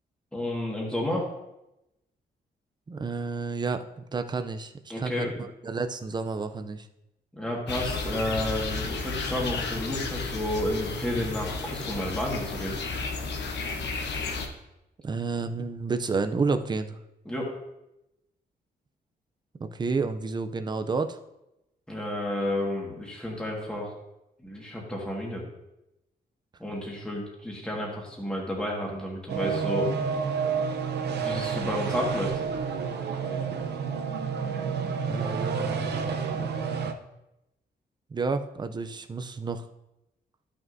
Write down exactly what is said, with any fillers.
Und im Sommer? Äh, ja, da kann ich. Ich kann halt nur Okay, in der letzten Sommerwoche nicht. ja, passt. Ähm, ich wollte dich fragen, ob du Lust hast, so in den Ferien nach Cozumel baden zu gehen. Ähm, willst du in Urlaub gehen? Jo. Okay, und wieso genau dort? Ähm, ich finde einfach, ich habe da Familie. Und ich will dich gerne einfach so mal dabei haben, damit du weißt, so, wie es so bei uns abläuft. Ja, also ich muss noch